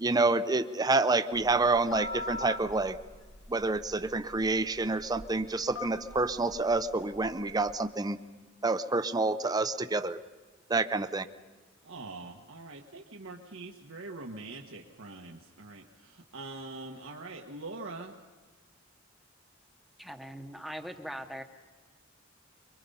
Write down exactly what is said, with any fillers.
you know, it, it had like we have our own like different type of like, whether it's a different creation or something, just something that's personal to us, but we went and we got something that was personal to us together, that kind of thing. Oh, all right. Thank you, Marquise. Very romantic crimes. All right. Um, all right, Laura. Kevin, I would rather